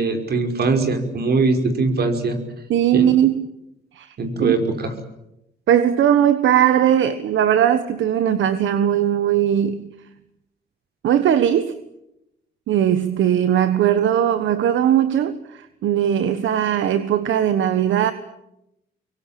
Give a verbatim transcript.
de tu infancia, ¿cómo viviste tu infancia en, Sí, en tu sí, época? pues estuvo muy padre. La verdad es que tuve una infancia muy, muy, muy feliz. Este, me acuerdo, me acuerdo mucho de esa época de Navidad.